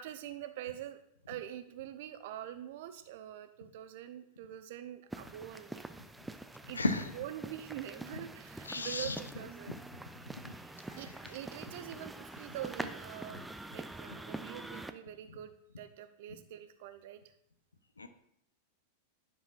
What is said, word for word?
After seeing the prices, uh, it will be almost uh, two thousand, two thousand above only. It won't be never below two thousand. It, it reaches even fifty thousand. Uh, like Bangalore will be very good. That uh, place still called, right?